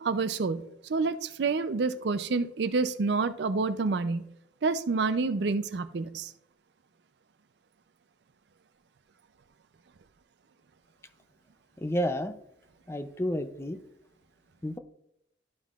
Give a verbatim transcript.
our soul. So let's frame this question. It is not about the money. Does money brings happiness? Yeah, I do agree.